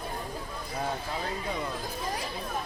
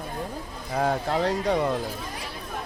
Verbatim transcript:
হ্যাঁ কালারিংটা ভালো লাগে।